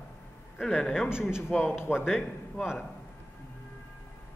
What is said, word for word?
là نشوفوا en trois D. Voilà.